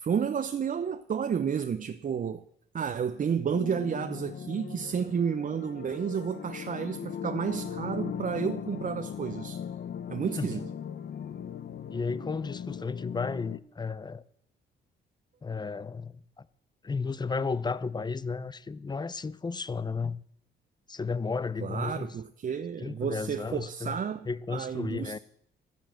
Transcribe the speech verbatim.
Foi um negócio meio aleatório mesmo, tipo, ah, eu tenho um bando de aliados aqui que sempre me mandam bens, eu vou taxar eles para ficar mais caro para eu comprar as coisas. É muito esquisito. E aí condiz justamente que vai é, é, a indústria vai voltar para o país, né? Acho que não é assim que funciona, né? Você demora ali pelo Claro, menos uns porque cinco, dez você anos para forçar a reconstruir, né? indústria.